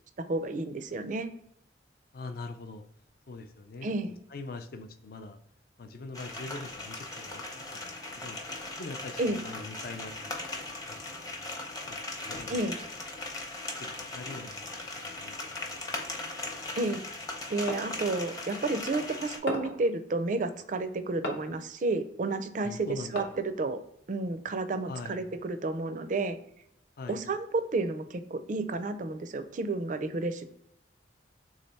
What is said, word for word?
した方がいいんですよね。ああ、なるほど。そうですよね。ちょっとええ、タイマーしてもちょっとまだ、まあ、自分の場合じゅうごふんとかにじゅっぷんとかいつもやってるんですけど、でもやっぱりちょっと、ええ、ま、眠たいなっていうのがあるので、そうですね、夜ええ。ちょっとやるようにはちょっと思いますね。ええ。で、あと、やっぱりずっとパソコン見てると目が疲れてくると思いますし、同じ体あ、勢そうなんですね。で座ってると、うん、体も疲はい。れてくると思うので、はい。お散歩っていうのも結構いいかなと思うんですよ。気分がリフレッシュ